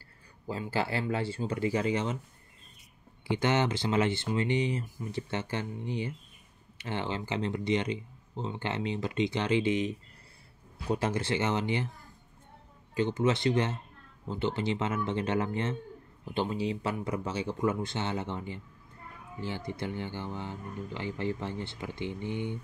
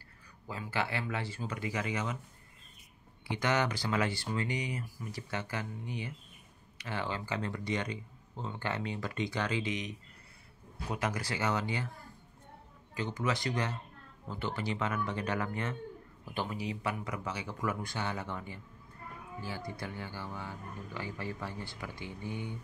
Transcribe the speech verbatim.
U M K M Lazisme Berdika kawan. Kita bersama Lazisme ini menciptakan ini ya, uh, U M K M yang berdikari, U M K M yang berdikari di Kota Gresik kawan ya. Cukup luas juga untuk penyimpanan bagian dalamnya, untuk menyimpan berbagai keperluan usaha lah kawan ya. Lihat detailnya kawan, ini untuk I P A I P A-nya seperti ini.